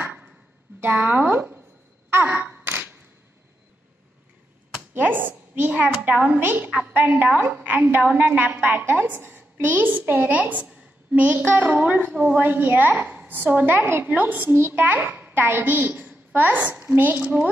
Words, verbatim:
down, up. Yes, we have down with up and down and down and up patterns. Please parents, make a rule over here so that it looks neat and tidy. First, make rules.